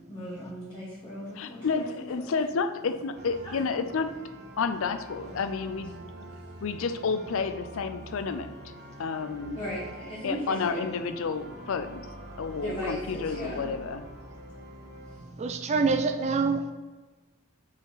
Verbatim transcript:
on Dice World. No, it's, so it's not. It's not. It, you know, it's not on Dice World. I mean, we we just all play the same tournament um, right. in, on our individual phones or Devices, computers yeah. or whatever. Whose turn is it now?